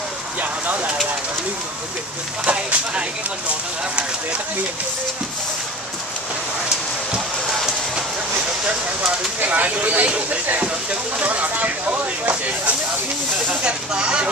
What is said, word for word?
Giờ đó là là liên minh của Việt có hai hai cái con đồ nữa là để tắt biên. Chắc phải qua đứng cái lại tôi thấy cũng thích. Chứng đó là